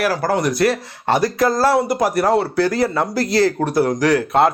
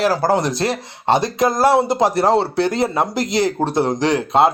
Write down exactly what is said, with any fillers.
படம் வந்துருச்சு. அதுக்கெல்லாம் வந்து பார்த்தீங்கன்னா ஒரு பெரிய நம்பிக்கையை கொடுத்தது வந்து கார்த்தி.